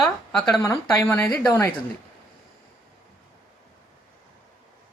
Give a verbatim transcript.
అక్కడ మనం టైం అనేది డౌన్ అవుతుంది.